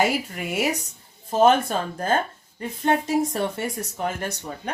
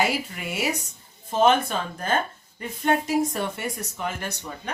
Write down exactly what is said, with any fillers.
light rays falls on the reflecting surface is called as what?